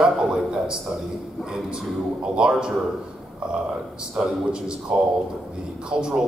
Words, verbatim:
extrapolate that study into a larger uh, study, which is called the Cultural